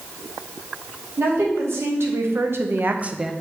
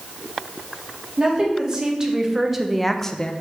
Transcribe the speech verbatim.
Nothing that seemed to refer to the accident